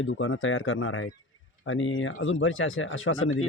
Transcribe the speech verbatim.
दुकानं तयार करणार आहेत आणि अजून बरेचसे असे आश्वासनं दिली.